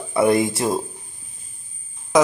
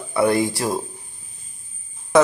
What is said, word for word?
അറിയിച്ചു.